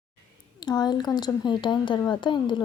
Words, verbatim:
oil కొంచెం heat అయిన తర్వాత ఇందులో